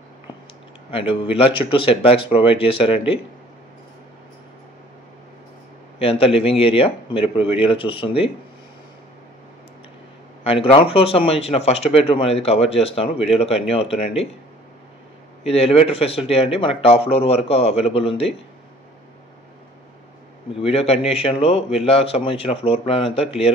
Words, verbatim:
And villa చుట్టూ set backs provide చేశారండి. ఇదంతా లివింగ్ ఏరియా మీరు ఇప్పుడు వీడియోలో చూస్తుంది. అండ్ గ్రౌండ్ ఫ్లోర్ సంబంధించిన ఫస్ట్ బెడ్రూమ్ అనేది కవర్ చేస్తాను, వీడియోలో కంటిన్యూ అవుతుందండి. ఇది ఎలివేటర్ ఫెసిలిటీ అండి, మనకు టాప్ ఫ్లోర్ వరకు అవైలబుల్ ఉంది. మీకు వీడియో కంటిన్యూషన్లో విల్లాకు సంబంధించిన ఫ్లోర్ ప్లాన్ అంతా క్లియర్